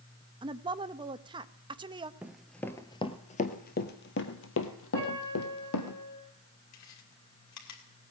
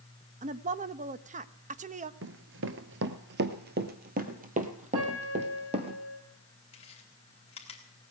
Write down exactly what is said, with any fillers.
An abominable attack, utterly un-